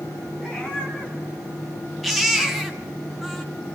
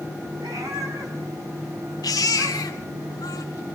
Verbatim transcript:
(no speech)